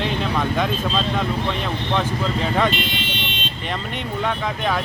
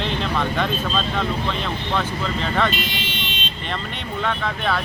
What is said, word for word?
એને માલધારી સમાજના લોકો અહીંયા ઉપવાસ ઉપર બેઠા છે. તેમની મુલાકાતે